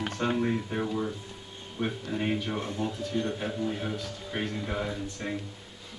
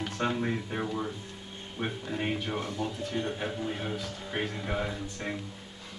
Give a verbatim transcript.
And suddenly there were with an angel a multitude of heavenly hosts praising God and saying,